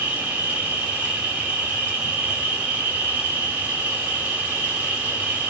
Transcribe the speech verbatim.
(no speech)